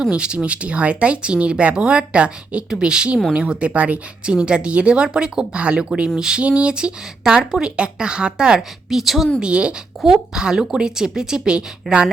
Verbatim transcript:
মিষ্টি মিষ্টি হয়, তাই চিনির ব্যবহারটা একটু বেশিই মনে হতে পারে। চিনিটা দিয়ে দেওয়ার পরে খুব ভালো করে মিশিয়ে নিয়েছি। তারপরে একটা হাতার পিছন দিয়ে খুব ভালো করে চেপে চেপে রান্না